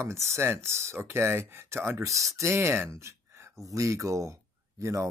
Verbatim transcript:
common sense, okay, to understand legal, you know,